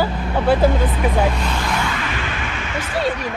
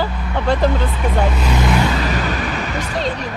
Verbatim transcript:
об этом рассказать. Пошли, Ирина.